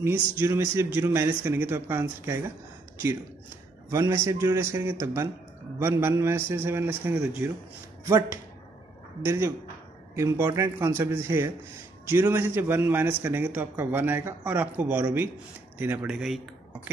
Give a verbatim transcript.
Means zero में से जब जीरो माइनस करेंगे तो आपका आंसर क्या आएगा जीरो। वन में से जब जीरो लेस करेंगे तब वन, वन वन में से सेवन लेस करेंगे तो zero. But there is a important concept is here, zero में से जब वन माइनस करेंगे तो आपका वन आएगा और आपको बोरो भी लेना पड़ेगा एक।